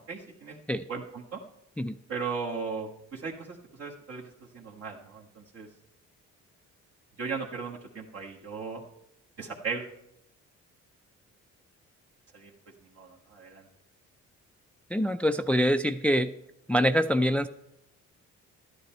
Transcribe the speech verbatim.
okey, sí tiene Sí. buen punto, Ujú. pero, pues, hay cosas que tú sabes que tal vez estás haciendo mal, ¿no? Entonces yo ya no pierdo mucho tiempo ahí, yo desapego. Salir, pues, ni modo, ¿no? Adelante. Sí, ¿no? Entonces, se podría decir que manejas también las